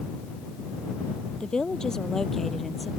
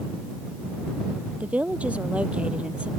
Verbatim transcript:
The villages are located in some